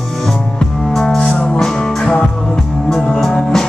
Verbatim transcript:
Someone called in the middle of the night.